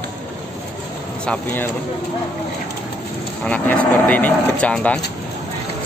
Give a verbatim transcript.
sapinya teman. Anaknya seperti ini, pejantan.